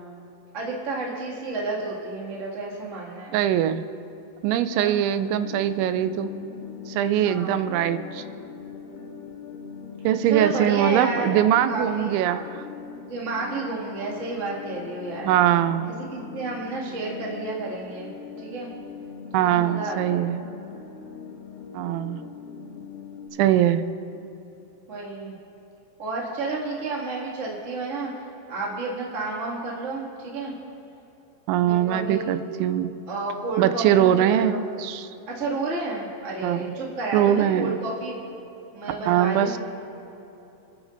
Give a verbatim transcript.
अधिकता हर चीज़ की गलत होती है, मेरा तो ऐसा मानना है। सही है। नहीं सही है, एकदम सही कह रही तू। सही एकदम हाँ। राइट। कैसे चलो कैसे बढ़िया है मतलब यार, दिमाग घूम काफी गया। दिमाग ही घूम गया, सही बात कह रही हो यार। हाँ। ऐसे किसी से हम ना शेयर कर लिया करेंगे, ठीक है, तो हाँ मजा सही आता है। है। हाँ सही है। वही। और चलो ठीक है, अब मैं भी चलती हूँ, है ना। आप भी अपना काम वाम कर लो, ठीक है। मेरे हाँ को मैं भी अभी करती हूँ। कोल्ड बच्चे कॉफी रो रहे बनानी हैं। पड़ेगी। अच्छा, रो रहे हैं? अरे हाँ अरे, चुप करा रो देना, रहे कोल्ड हैं। कॉफी मैं हाँ बनवा रही बस। हूँ।